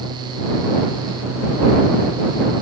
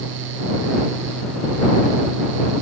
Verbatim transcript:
(no speech)